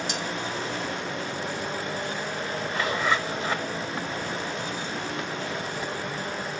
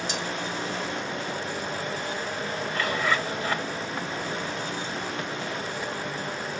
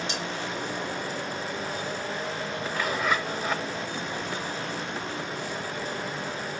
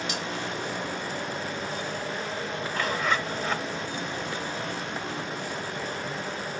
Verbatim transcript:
(no speech)